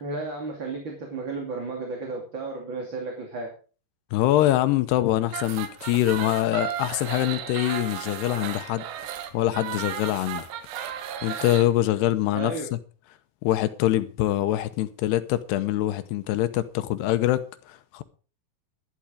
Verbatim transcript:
لا يا عم، خليك انت في مجال البرمجة ده كده وبتاع، وربنا يسهل لك الحال. اه يا عم طبعا احسن من كتير، ما احسن حاجه ان انت ايه مش شغال عند حد ولا حد شغال عندك. انت يابا شغال مع ايوه. نفسك. واحد طالب، واحد اتنين تلاتة بتعمل له واحد اتنين تلاتة بتاخد اجرك.